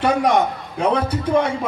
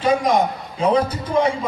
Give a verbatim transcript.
ತನ್ನ ವ್ಯವಸ್ಥಿತವಾಗಿ